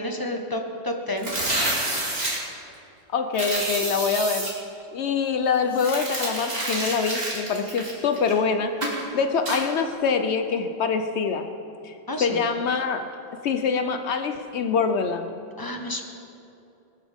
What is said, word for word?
¿Tienes el top, top ten? Ok, ok, la voy a ver. Y la del juego de calamar, sí me la vi, me pareció súper buena. De hecho, hay una serie que es parecida. Ah, se ¿sí? llama, sí, se llama Alice in Borderland. Ah, me suena.